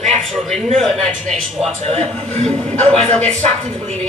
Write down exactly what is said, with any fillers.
Absolutely no imagination whatsoever. Otherwise they'll get sucked into believing